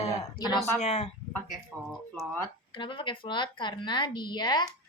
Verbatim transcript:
Kenapa pakai float? Kenapa pakai float? Karena dia